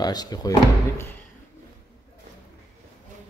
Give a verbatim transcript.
Açga qo'yib berdik.